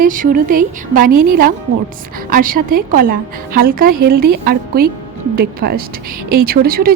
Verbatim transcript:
শুরুতেই বানিয়ে নিলাম ওটস আর সাথে কলা, হালকা হেলদি আর কুইক ব্রেকফাস্ট। এই ছোট ছোট